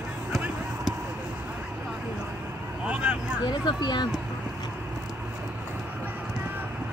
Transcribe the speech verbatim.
All that work. ¿Quieres, Sofía?